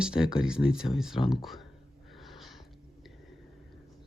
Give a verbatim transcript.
Бачите, яка різниця ось зранку.